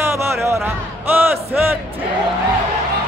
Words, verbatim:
버려라 어서트